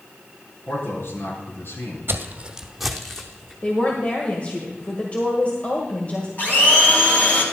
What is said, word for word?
Porthos knocked with his feet. They weren't there yesterday, but the door was open just...